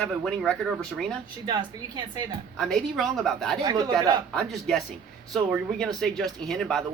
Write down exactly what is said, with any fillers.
have a winning record over Serena? She does, but you can't say that. I may be wrong about that. I didn't I look that look up. up. I'm just guessing. So are we going to say Justine Henin, by the way?